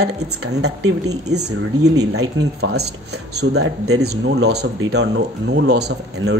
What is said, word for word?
its conductivity is really lightning fast, so that there is no loss of data or no, no loss of energy